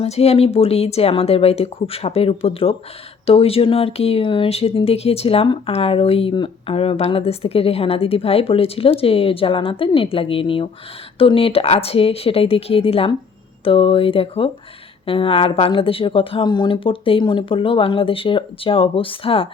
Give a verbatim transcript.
মাঝেই আমি বলি যে আমাদের বাড়িতে খুব সাপের উপদ্রব, তো ওই জন্য আর কি সেদিন দেখিয়েছিলাম। আর ওই আর বাংলাদেশ থেকে রেহানা দিদি ভাই বলেছিল যে জ্বালানাতে নেট লাগিয়ে নিও, তো নেট আছে সেটাই দেখিয়ে দিলাম। তো এই দেখো, আর বাংলাদেশের কথা মনে পড়তেই মনে পড়লো বাংলাদেশের যা অবস্থা,